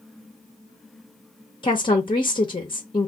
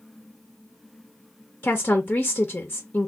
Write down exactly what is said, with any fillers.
Cast on three stitches,